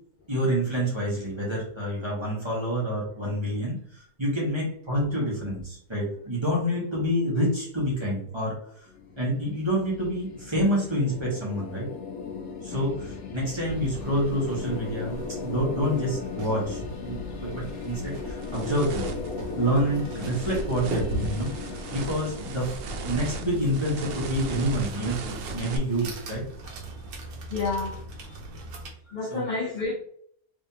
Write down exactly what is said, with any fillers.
your influence wisely, whether uh, you have one follower or one million. You can make positive difference, right? You don't need to be rich to be kind, or and you don't need to be famous to inspire someone, right? So next time you scroll through social media, don't don't just watch, but, but instead observe them, learn and reflect what they are doing. You know? Because the next big influencer could be anyone, even maybe you, right? Yeah, that's a So nice way